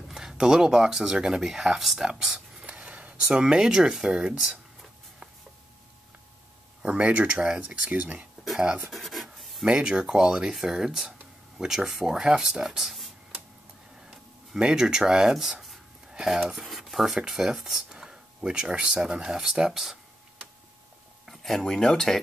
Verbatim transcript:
The little boxes are going to be half steps. So major thirds, or major triads, excuse me, have major quality thirds, which are four half steps. Major triads have perfect fifths, which are seven half steps. And we notate